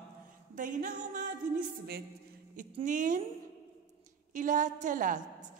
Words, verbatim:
بينهما بنسبة اثنين إلى ثلاثة.